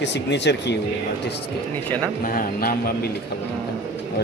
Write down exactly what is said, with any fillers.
Signature किए हुए artist के नीचे ना, हाँ नाम वाम भी लिखा हुआ है।